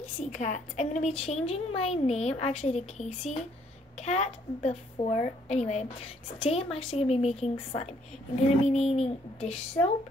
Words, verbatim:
Casey Cat. I'm going to be changing my name actually to Casey Cat before. Anyway, today I'm actually going to be making slime. I'm going to be needing dish soap,